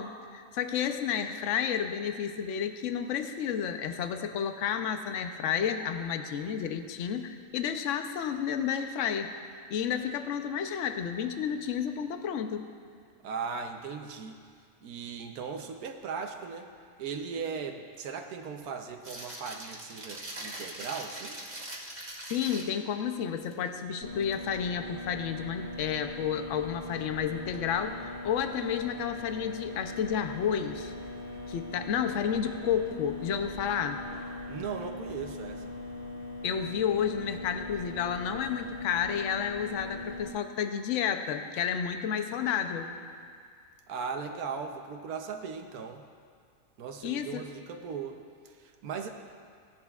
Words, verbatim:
Só que esse na air fryer, o benefício dele é que não precisa. É só você colocar a massa na air fryer, arrumadinha, direitinho, e deixar assando dentro da air fryer. E ainda fica pronto mais rápido, vinte minutinhos e o pão tá pronto. Ah, entendi. E então super prático, né? Ele é... Será que tem como fazer com uma farinha que seja integral, assim? Sim, tem como sim. Você pode substituir a farinha por farinha de man... é, por alguma farinha mais integral, ou até mesmo aquela farinha de, acho que é de arroz, que tá... Não, farinha de coco. Já ouviu falar? Não, não conheço essa. Eu vi hoje no mercado, inclusive, ela não é muito cara e ela é usada para o pessoal que está de dieta, que ela é muito mais saudável. Ah, legal. Vou procurar saber, então. Nossa, você deu uma dica boa. Mas